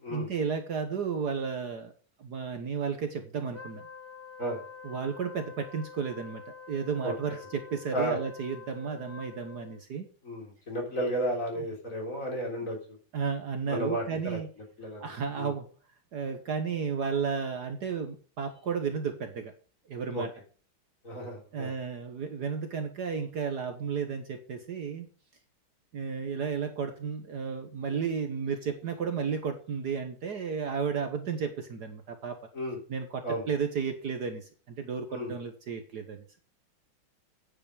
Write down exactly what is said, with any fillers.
హ్మ్. ఇంకా ఇలా కాదు వాళ్ళ మా అన్నయ్య వాళ్ళకే చెప్దామనుకున్నా. ఆ! వాళ్ళు కూడా పెద్ద పట్టించుకోలేదనమాట. ఏదో మాట ఓకే. వరుస చెప్పేసారు. ఆ! అలా చేయొద్దమ్మా, అదమ్మా, ఇదమ్మా అనేసి. హ్మ్. చిన్న పిల్లలు గదా! అలానే చేస్తారేమో అని అనుండొచ్చు. ఆ! మన అన్నారు. కానీ మాటింటారా చిన్న పిల్లలని? హ్మ్. ఆవ్ ఆహ్, కానీ వాళ్ళ అంటే పాప కూడా వినదు పెద్దగా ఎవరి మాట. ఓకే. ఆహాహా! ఆ! ఆహ్, వి వినదు కనుక ఇంకా లాభం లేదని చెప్పేసి ఆహ్, ఇలా ఇలా కొడుతున్ ఆహ్, మళ్ళీ మీరు చెప్పినా కూడా మళ్ళీ కొడుతుంది అంటే ఆవిడ అబద్ధం చెప్పేసిందనమాట ఆ పాప. హ్మ్. నేను అవును. కొట్టట్లేదు, చెయ్యట్లేదు అనేసి. అంటే డోర్ హ్మ్. కొట్టడం లేదు, చేయట్లేదు అనేసి.